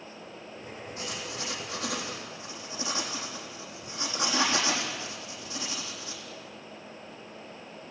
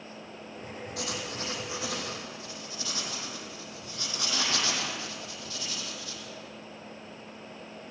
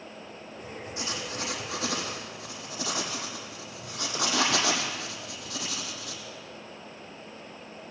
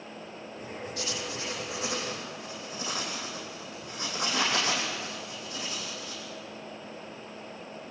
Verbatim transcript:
(no speech)